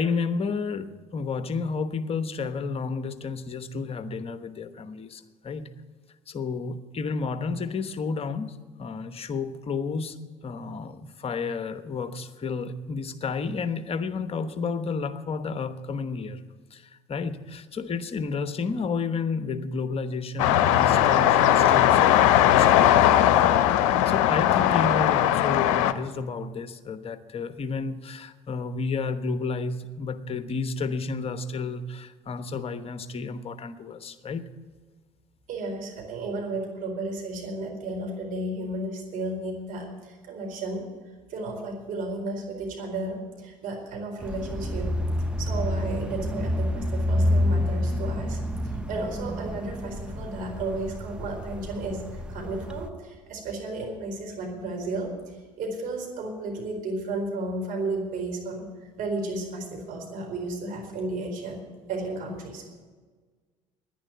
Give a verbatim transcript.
I remember watching how people travel long distance just to have dinner with their families, right? So even modern cities slow down, uh, shop close, uh, fireworks fill the sky, and everyone talks about the luck for the upcoming year, right? So it's interesting how even with globalization, these traditions still survive strong. So I think you have also noticed about this uh, that uh, even uh, we are globalized, but uh, these traditions are still uh, survive and stay important to us, right? Yes, I think even with globalization, at the end of the day, humans still need that connection, feel of like belongingness with each other, that kind of relationship. So I that's why I think festival still matters to us. And also another festival that always caught my attention is Carnival, especially in places like Brazil. It feels completely different from family-based or religious festivals that we used to have in the Asian Asian countries.